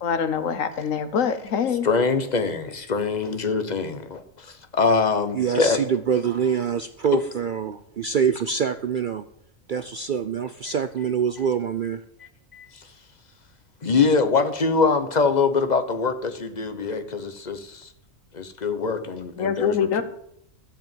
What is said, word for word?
Well, I don't know what happened there, but hey. Strange thing. Stranger thing. Um, yeah, I yeah. see the brother Leon's profile. He say he from Sacramento. That's what's up, man. I'm from Sacramento as well, my man. Yeah, why don't you um, tell a little bit about the work that you do, B A, because it's, it's, it's good work. And, and there's